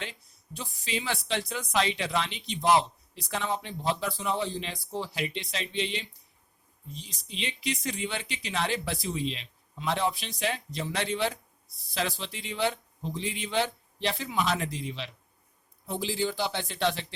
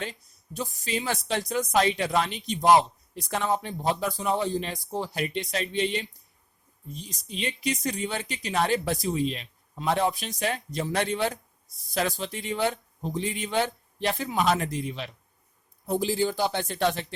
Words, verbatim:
जो famous cultural site है रानी की वाव, इसका नाम आपने बहुत बार सुना होगा, यूनेस्को हेरिटेज साइट भी है ये। ये किस रिवर के किनारे बसी हुई है? हमारे ऑप्शंस है Yamuna river, Saraswati river, Hooghly river या फिर महानदी रिवर। हुगली रिवर तो आप ऐसे हटा सकते हैं।